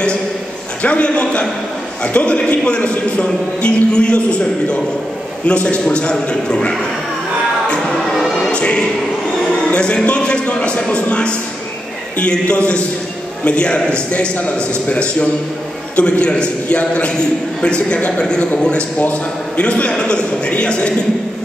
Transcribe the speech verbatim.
a Claudia Mota, a todo el equipo de Los Simpson, incluido su servidor, nos expulsaron del programa. Sí. Desde entonces no lo hacemos más. Y entonces me dio la tristeza, la desesperación. Tuve que ir al psiquiatra y pensé que había perdido como una esposa. Y no estoy hablando de joderías, ¿eh?